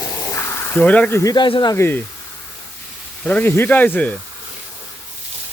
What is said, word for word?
কি ওটার কি হিট আইছে নাকি ওটার কি হিট আইছে